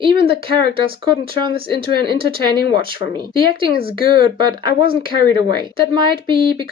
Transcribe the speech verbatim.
Even the characters couldn't turn this into an entertaining watch for me. The acting is good, but I wasn't carried away. That might be because